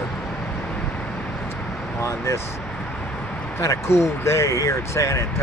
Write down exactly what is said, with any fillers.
on this kind of cool day here at San Antonio.